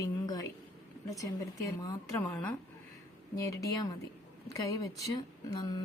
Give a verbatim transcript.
പിങ്കായി. ഇവിടെ ചെമ്പരത്തി മാത്രമാണ്. ഞെരടിയാൽ മതി. കൈ വെച്ച് നന്നായി